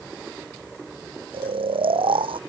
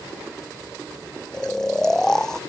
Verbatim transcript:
(no speech)